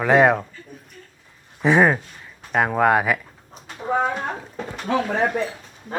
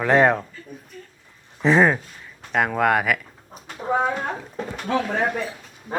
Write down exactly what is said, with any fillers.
แล้วจ้างว่าแท้ว่านะห้องไม่ได้เป๊ะ